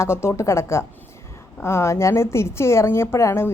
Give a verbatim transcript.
അകത്തോട്ട് കിടക്കുക. ഞാൻ തിരിച്ച് ഇറങ്ങിയപ്പോഴാണ്